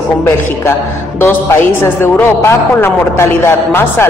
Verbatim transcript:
con Bélgica, dos países de Europa con la mortalidad más alta